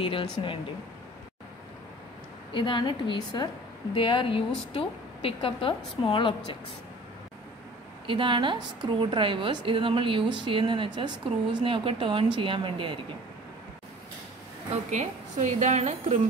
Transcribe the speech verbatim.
മെറ്റീരിയൽസിന് വേണ്ടി. ഇതാണ് tweezer. They are use to pick up small objects. ഇതാണ് സ്ക്രൂ ഡ്രൈവേഴ്സ്. ഇത് നമ്മൾ യൂസ് ചെയ്യുന്നതെന്ന് വെച്ചാൽ സ്ക്രൂസിനെ ഒക്കെ ടേൺ ചെയ്യാൻ വേണ്ടിയായിരിക്കും. ഓക്കെ, സോ ഇതാണ് ക്രിംപ്